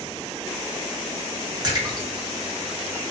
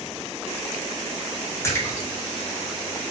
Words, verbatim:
(no speech)